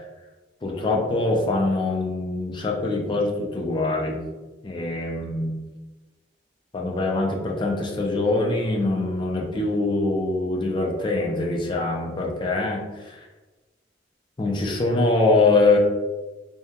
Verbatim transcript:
Purtroppo fanno un sacco di cose tutte uguali. E quando vai avanti per tante stagioni non, non è più divertente, diciamo, perché non ci sono, eh,